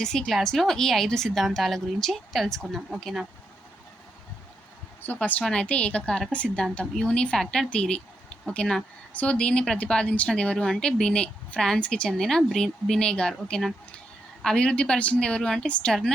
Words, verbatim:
ఈ క్లాస్లో ఈ ఐదు సిద్ధాంతాల గురించి తెలుసుకుందాం. ఓకేనా. సో ఫస్ట్ వన్ అయితే ఏకకారక సిద్ధాంతం, యూనిఫ్యాక్టర్ థియరీ. ఓకేనా. సో దీన్ని ప్రతిపాదించినది ఎవరు అంటే బినే, ఫ్రాన్స్కి చెందిన బినే గారు. ఓకేనా. అభివృద్ధి పరిచింది ఎవరు అంటే స్టర్న్